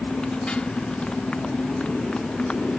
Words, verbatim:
(no speech)